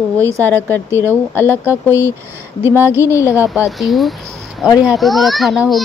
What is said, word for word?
वही सारा करती रहूँ, अलग का कोई दिमाग ही नहीं लगा पाती हूँ। और यहाँ पे मेरा खाना हो